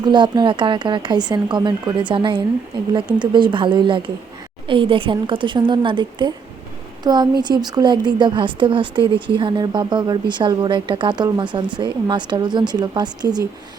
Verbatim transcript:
এগুলো আপনারা কারা কারা খাইছেন কমেন্ট করে জানায়েন, এগুলো কিন্তু বেশ ভালোই লাগে। এই দেখেন কত সুন্দর না দেখতে। তো আমি চিপসগুলো একদিক দিয়ে ভাজতে ভাজতেই দেখি হানের বাবা আবার বিশাল বড় একটা কাতল মাছ আনছে। মাছটার ওজন ছিল পাঁচ কেজি।